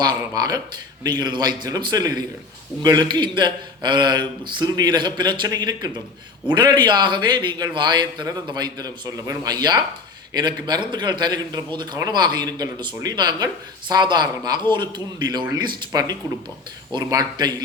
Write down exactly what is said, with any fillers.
காரணமாக நீங்கள் வைத்தியம் செல்கிறீர்கள். உங்களுக்கு இந்த சிறுநீரக பிரச்சனை இருக்கின்றது. உடனடியாகவே நீங்கள் வாயத்திறன் அந்த வைத்தியம் சொல்ல வேண்டும், ஐயா எனக்கு மருந்துகள் தருகின்ற போது கவனமாக இருங்கள் என்று சொல்லி நாங்கள் சாதாரணமாக ஒரு துண்டில் ஒரு லிஸ்ட் பண்ணி கொடுப்போம். ஒரு மட்டையில்